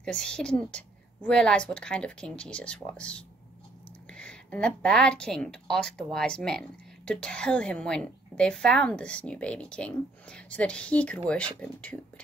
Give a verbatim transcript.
because he didn't realize what kind of king Jesus was. And the bad king asked the wise men to tell him when they found this new baby king, so that he could worship him too. But